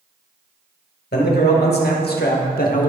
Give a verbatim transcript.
Then the girl unsnapped the strap that held